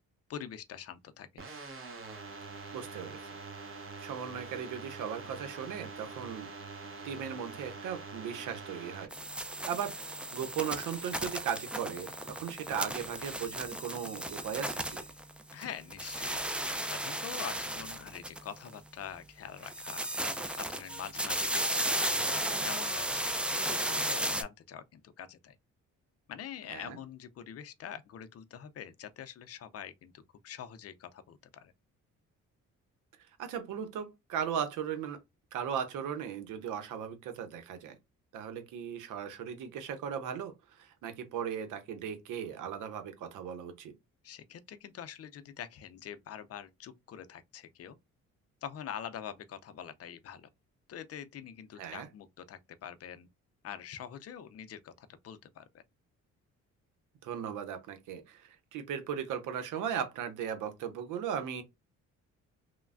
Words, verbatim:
পরিবেশটা শান্ত থাকে। বুঝতে পেরেছি। সমন্বয়কারী যদি সবার কথা শোনে, তখন টিমের মধ্যে একটা বিশ্বাস তৈরি হয়। আবার গোপন অসন্তোষ যদি কাজে করে, তখন সেটা আগে ভাগে বোঝার কোনো উপায় আছে কি? হ্যাঁ, নিশ্চয়ই। তো আচরণ আর এই যে কথাবার্তা খেয়াল রাখা, আপনার মাঝে, মাঝে যে জানতে চাওয়া কিন্তু কাজে দেয়। মানে হ্যাঁ। এমন যে পরিবেশটা গড়ে তুলতে হবে যাতে আসলে সবাই কিন্তু খুব সহজেই কথা বলতে পারে। আচ্ছা বলুন তো, কারো আচরণ কারো আচরণে যদি অস্বাভাবিকতা দেখা যায়, তাহলে কি সরাসরি জিজ্ঞাসা করা ভালো? নাকি পরে তাকে ডেকে আলাদাভাবে কথা বলা উচিত? সেক্ষেত্রে কিন্তু আসলে যদি দেখেন যে বারবার চুপ করে থাকছে কেউ, তখন আলাদাভাবে কথা বলাটাই ভালো। তো এতে তিনি কিন্তু হ্যাঁ। চাপ মুক্ত থাকতে পারবেন আর সহজেও নিজের কথাটা বলতে পারবেন। ধন্যবাদ আপনাকে। ট্রিপের পরিকল্পনার সময় আপনার দেয়া বক্তব্যগুলো আমি